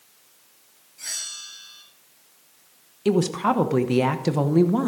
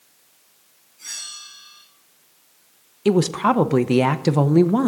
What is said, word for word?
It was probably the act of only one.